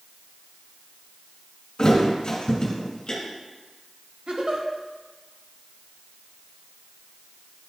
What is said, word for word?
(no speech)